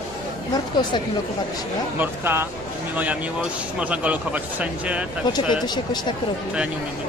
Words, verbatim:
Martko ostatnio lokowaliśmy. Mortka, moja miłość, można go lokować wszędzie. Także... Poczekaj, to się jakoś tak robi. To ja nie umiem.